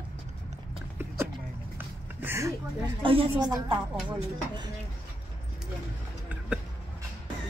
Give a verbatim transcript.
Oh yes, walang tao.